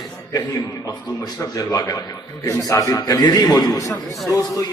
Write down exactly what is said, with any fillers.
कहीं अफ्तू मशरफ जलवा कर, कहीं साबिर कलियरी मौजूद है। दोस्तों